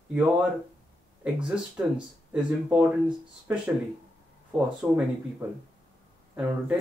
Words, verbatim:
your existence is important, especially for so many people. I want to tell